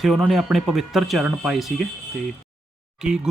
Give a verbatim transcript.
ਤੇ ਉਹਨਾਂ ਨੇ ਆਪਣੇ ਪਵਿੱਤਰ ਚਰਨ ਪਾਏ ਸੀਗੇ ਤੇ ਕਿ